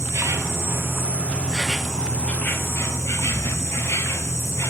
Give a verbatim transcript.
(no speech)